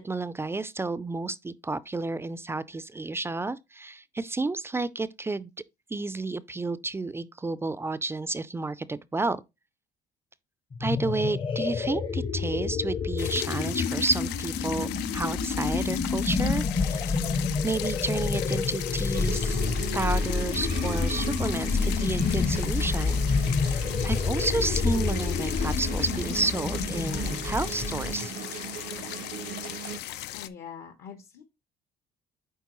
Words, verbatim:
Malunggay is still mostly popular in Southeast Asia, it seems like it could easily appeal to a global audience if marketed well. By the way, do you think the taste would be a challenge for some people outside their culture? Maybe turning it into teas, powders, or supplements could be a good solution. I've also seen malunggay capsules being sold in health stores. Yeah, I've seen